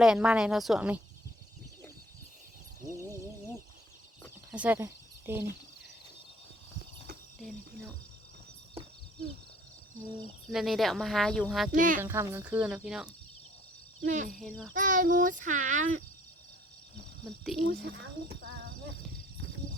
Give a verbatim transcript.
แล่นมาในเราส่วงนี่ใส่เลยเดนี่เดนี่พี่น้องงูเดี๋ยวนี้เดี๋ยวมาหาอยู่หากินกลางค่ำกลางคืนนะพี่น้องนี่เห็นว่าแต่งูช้างมันตีงูช้าง